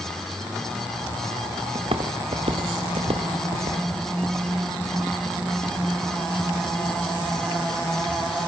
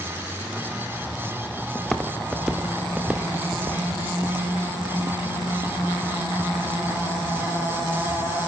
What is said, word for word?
(no speech)